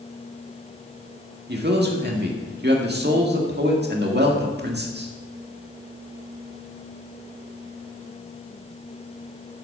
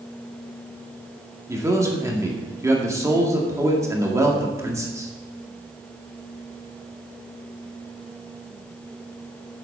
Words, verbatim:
You fill us with envy. You have the souls of poets and the wealth of princes.